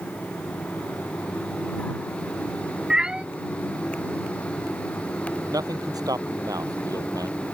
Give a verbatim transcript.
Nothing can stop them now.